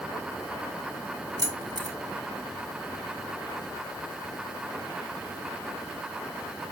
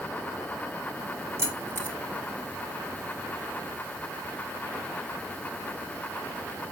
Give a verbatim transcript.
(no speech)